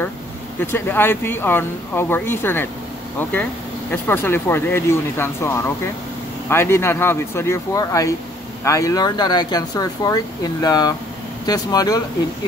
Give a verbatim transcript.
to check the I P on over Ethernet, okay, especially for the EduUnit and so on. Okay, I did not have it, so therefore I I learned that I can search for it in the test module in